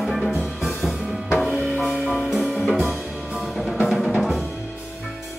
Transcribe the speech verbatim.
(no speech)